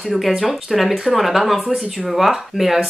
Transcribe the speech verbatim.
C'est d'occasion. Je te la mettrai dans la barre d'infos si tu veux voir. Mais euh,